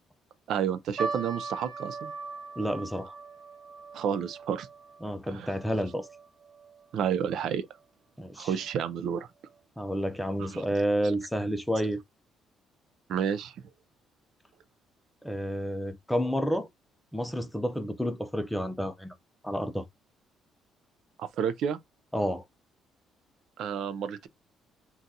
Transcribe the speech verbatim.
أيوه، أنت شايف إنها مستحقة أصلًا؟ لأ بصراحة. خالص برضه. آه، كانت بتاعة هالاند أصلًا. أيوه دي حقيقة. ماشي. خُش يا عم دورك. هاقول لك يا عم سؤال سهل شوية. ماشي. آآ كم مرّة مصر استضافت بطولة أفريقيا عندها هنا على أرضها؟ أفريقيا؟ آه. آآ مرّتين.